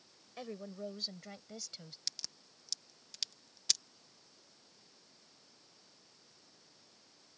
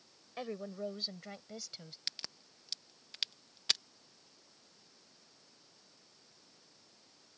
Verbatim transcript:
Everyone rose and drank this toast.